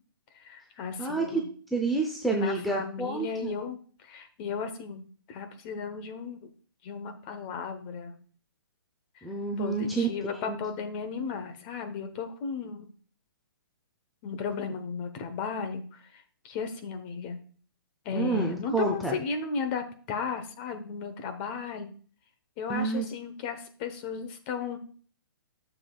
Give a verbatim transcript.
Ai, que Assim, triste, na amiga. família e Conta. eu e eu, assim, estava precisando de um de uma palavra Uhum, te positiva para entendo. poder me animar, sabe. Eu tô com um problema no meu trabalho que, assim, amiga, eh, Hum, não tô conta. conseguindo me adaptar, sabe, no meu trabalho. Eu acho, Ai, assim, que as pessoas estão